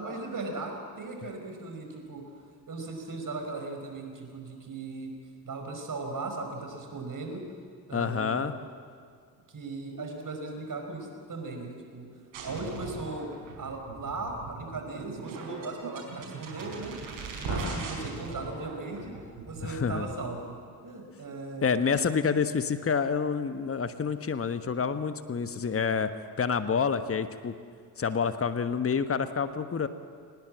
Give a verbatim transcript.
Mas na verdade, tem aquela questãozinha, tipo, eu não sei se vocês usaram aquela regra também, tipo, de que dava pra se salvar, sabe, quando tá se escondendo. Aham. Uhum. Que a gente vai às vezes brincar com isso também, né? Tipo, aonde começou a, lá a brincadeira, se você voltasse pra lá que tá se escondendo, você voltar no ambiente, você estava salvo. É, nessa brincadeira específica, eu não, acho que não tinha, mas a gente jogava muito com isso, assim, é, pé na bola, que aí, tipo, se a bola ficava no meio, o cara ficava procurando.